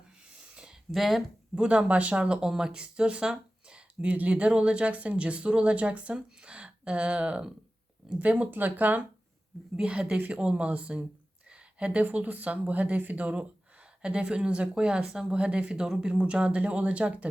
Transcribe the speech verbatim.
Ve buradan başarılı olmak istiyorsa bir lider olacaksın, cesur olacaksın ee, ve mutlaka bir hedefi olmalısın. Hedef olursan, bu hedefi doğru, hedefi önünüze koyarsan bu hedefi doğru bir mücadele olacaktır.